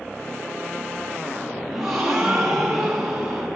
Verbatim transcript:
(no speech)